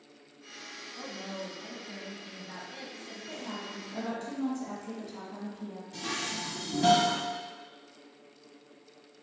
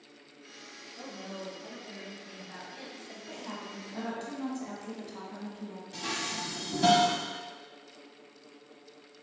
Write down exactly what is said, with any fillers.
Oh no, tell me everything about it. So what happened? About two months after the Takahaki went down,